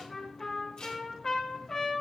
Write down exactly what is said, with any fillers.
(no speech)